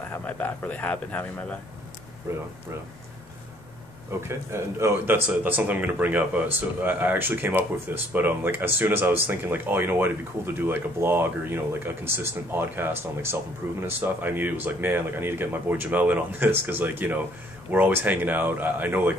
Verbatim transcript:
have my back, or they have been having my back. Right on, right on. Okay, and oh, that's a, that's something I'm going to bring up. Uh, so I, I actually came up with this, but um, like as soon as I was thinking, like, oh, you know what, it'd be cool to do like a blog or you know like a consistent podcast on like self improvement and stuff. I immediately was like, man, like I need to get my boy Jamel in on this because like you know we're always hanging out. I, I know like